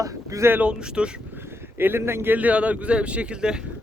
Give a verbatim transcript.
güzel olmuştur. Elimden geldiği kadar güzel bir şekilde